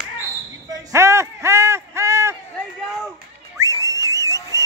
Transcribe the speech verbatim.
Half, half, half. There you go.